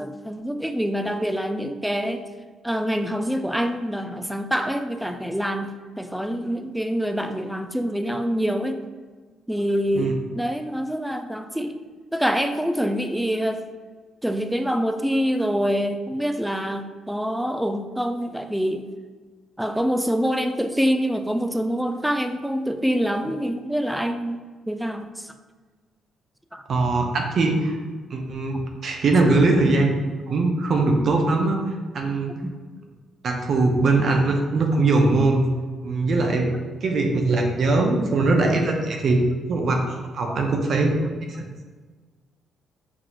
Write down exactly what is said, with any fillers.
giúp ích mình, và đặc biệt là những cái uh, ngành học như của anh đòi hỏi sáng tạo ấy, với cả phải làm, phải có những cái người bạn để làm chung với nhau nhiều ấy, thì ừ. đấy nó rất là giá trị. Tất cả em cũng chuẩn bị chuẩn bị đến vào mùa thi rồi, không biết là có ổn không, tại vì uh, có một số môn em tự tin nhưng mà có một số môn khác em không tự tin lắm, thì không biết là anh thế nào. Ờ, anh thì kỹ năng quản lý thời gian cũng không được tốt lắm đó. Anh đặc thù bên anh nó, nó cũng nhiều môn, với lại cái việc mình làm nhóm xong nó đẩy ra thì một mặt học anh cũng phải